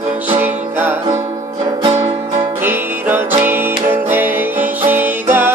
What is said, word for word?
짧은 시간, 길어지는 회의 시간,